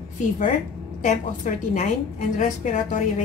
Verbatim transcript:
fever, temp of thirty-nine, and respiratory rate